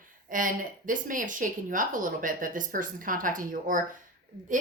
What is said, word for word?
And this may have shaken you up a little bit that this person's contacting you, or it